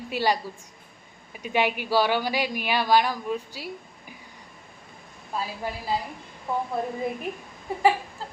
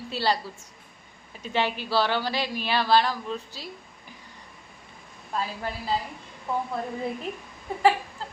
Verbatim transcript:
ଏମିତି ଲାଗୁଛି ଏଠି ଯାଇକି ଗରମରେ ନିଆଁ ବାଣ ବୃଷ୍ଟି ପାଣି ପାଣି ନାହିଁ କ'ଣ କରିବୁ ଯାଇକି